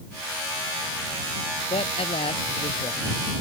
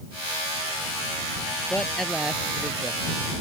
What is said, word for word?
But at last it is resting.